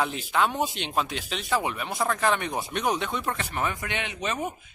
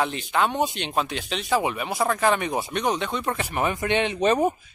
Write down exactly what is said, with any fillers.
alistamos y en cuanto ya esté lista volvemos a arrancar, amigos. Amigos, los dejo ir porque se me va a enfriar el huevo